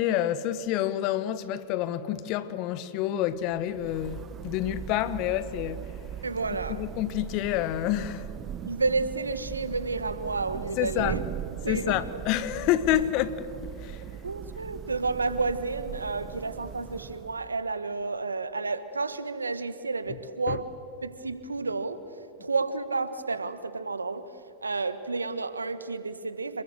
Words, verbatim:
Euh, sauf si euh, au bout d'un moment, tu sais pas, tu peux avoir un coup de cœur pour un chiot euh, qui arrive euh, de nulle part, mais ouais, c'est voilà. un peu compliqué. Euh... Je vais laisser le chien venir à moi. C'est ça, c'est ça. Dans ma voisine, euh, qui reste en face de chez moi, elle, elle a, euh, elle a, quand je suis déménagée ici, elle avait trois petits poodles, trois couleurs différentes, c'était tellement drôle. Euh, puis il y en a un qui est décédé. Fait